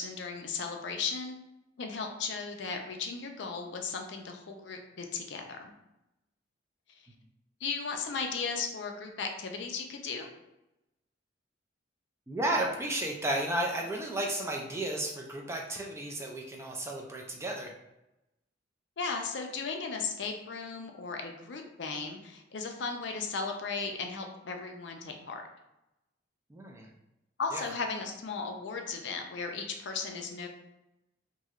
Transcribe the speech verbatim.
person during the celebration can help show that reaching your goal was something the whole group did together. Do you want some ideas for group activities you could do? Yeah, I appreciate that. You know, I, I'd really like some ideas for group activities that we can all celebrate together. Yeah, so doing an escape room or a group game is a fun way to celebrate and help everyone take part. Hmm. Also, Yeah. having a small awards event where each person is noticed